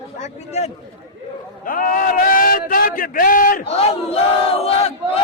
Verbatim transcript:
নারে তাকবীর, আল্লাহু আকবার।